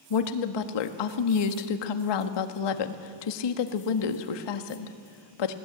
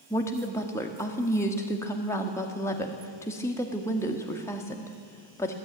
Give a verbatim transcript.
Morton the butler often used to come round about eleven to see that the windows were fastened, but